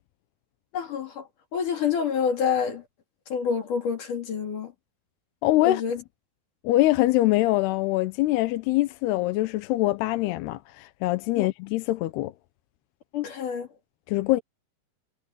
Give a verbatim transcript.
那很好。我已经很久没有在中国过过春节了，哦，我也很我觉得我也很久没有了。我今年是第一次，我就是出国八年嘛，然后今年是第一次回国，OK。就是过年。